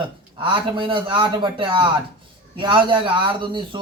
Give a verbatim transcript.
आठ माइनस आठ बटे आठ क्या हो जाएगा, आठ दूनी